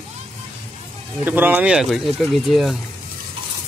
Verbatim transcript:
ये पुराना नहीं है कोई एक खींचे